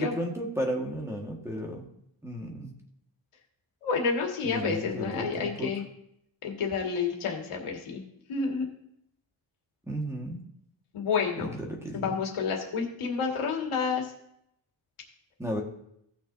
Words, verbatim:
De pronto para uno no, ¿no? Pero mm, Bueno, no, sí, a no, veces, ¿no? tampoco, Hay, hay tampoco. que, hay que darle el chance a ver si. Ujú. Sí, Bueno, claro que sí. vamos con las últimas rondas. A ver.